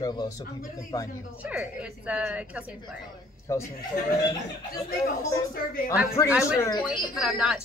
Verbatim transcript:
Provo, so people can find you. Sure, it's uh, Kelsey and Flora. Kelsey and Flora. Just make a whole survey. I'm pretty I sure. I would point, but I'm not